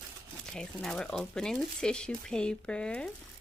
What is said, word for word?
Okay, so now we're opening the tissue paper.